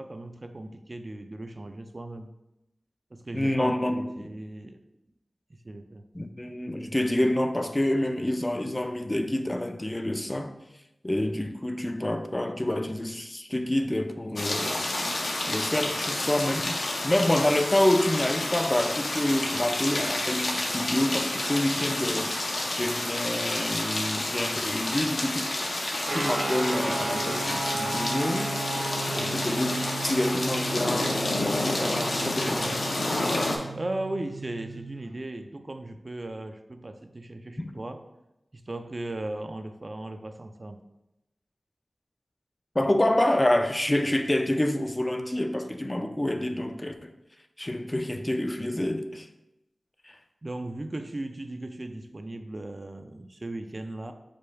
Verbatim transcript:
quand même très compliqué de, de le changer soi-même. Parce que j'ai pas Non, non. encore essayé, essayé de le faire. Mm, Je te dirais non parce que eux-mêmes, ils ont, ils ont mis des guides à l'intérieur de ça. Et du coup, tu vas prendre, tu vas utiliser ce guide pour euh, le faire pour toi-même. Mais bon, dans le cas où tu n'arrives pas, bah, tu peux m'appeler à appel vidéo parce que ce week-end, euh, j'ai une, euh, j'ai un revue, du coup, tu, tu m'appelles à appel vidéo, et je te dis directement via Euh, oui, c'est c'est une idée. Tout comme je peux, euh, je peux passer te chercher chez toi, histoire que euh, on le fa- on le fasse ensemble. Bah, pourquoi pas? euh, Je, je t'aiderai vo- volontiers parce que tu m'as beaucoup aidé, donc euh, je ne peux rien te refuser. Donc, vu que tu, tu dis que tu es disponible euh, ce week-end-là,